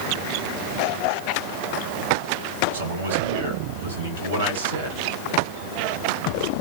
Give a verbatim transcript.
Someone wasn't here listening to what I said.